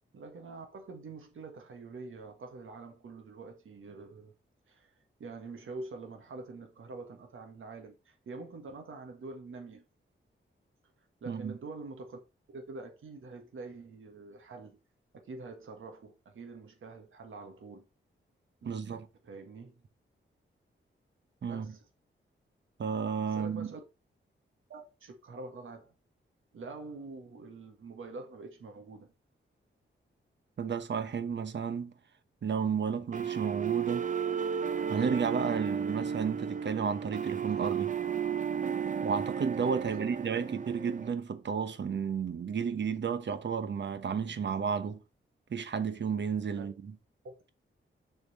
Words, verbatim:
لكن أعتقد دي مشكلة تخيلية. أعتقد العالم كله دلوقتي آه، يعني مش هيوصل لمرحلة إن الكهرباء تنقطع عن العالم. هي ممكن تنقطع عن الدول النامية، لكن مم. الدول المتقدمة كده كده أكيد هتلاقي آه، حل. أكيد هيتصرفوا، أكيد المشكلة هتتحل على طول. بالظبط. فاهمني؟ مم. بس أسألك بقى ف- سؤال، مش الكهرباء قطعت لو الموبايلات ما بقتش موجودة؟ ده سؤال حلو. مثلا لو الموبايلات مبقتش موجودة، هنرجع بقى ل- مثلا انت تتكلم عن طريق التليفون الأرضي، وأعتقد دوت هيبقى ليه بالظبط. دعايات كتير جدا في التواصل. الجيل الجديد دوت يعتبر ما تعاملش مع بعضه، مفيش حد فيهم بينزل.